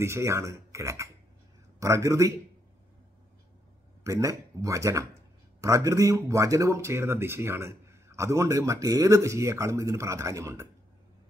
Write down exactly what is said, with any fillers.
ദിശയാണ് കിഴക്ക്. പ്രകൃതി പിന്നെ വചനം, പ്രകൃതിയും വചനവും ചേരുന്ന ദിശയാണ്. അതുകൊണ്ട് മറ്റേത് ദിശയേക്കാളും ഇതിന് പ്രാധാന്യമുണ്ട്.